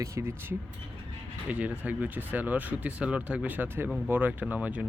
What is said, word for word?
দেখিয়ে দিচ্ছি। এই যে এটা থাকবে হচ্ছে সালোয়ার, সুতির সালোয়ার থাকবে সাথে এবং বড় একটা নামার জন্য